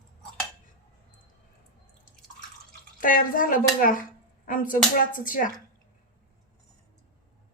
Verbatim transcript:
तयार झालं बघा आमचं गुळाचं चहा.